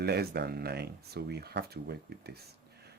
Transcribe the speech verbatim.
less than nine, so we have to work with this.